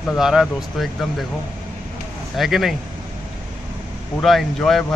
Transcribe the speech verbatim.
नज़ारा है दोस्तों एकदम, देखो है कि नहीं, पूरा एंजॉय